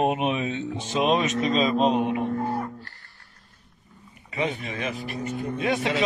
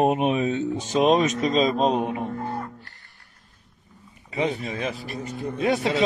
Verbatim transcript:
Ono, Savište ga je malo ono, kaznio, jasno. Jeste